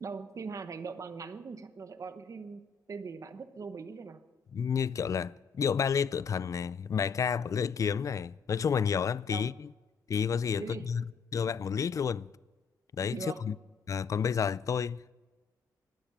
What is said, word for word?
Đâu, phim Hàn hành động mà ngắn thì chắc nó sẽ có cái phim tên gì bạn vứt dô bí xem nào. Như kiểu là điệu ba lê tự thần này, bài ca của lưỡi kiếm này, nói chung là nhiều lắm. tí Đâu, tí có gì thế tôi thì đưa, đưa bạn một lít luôn đấy chứ được. còn à, còn bây giờ thì tôi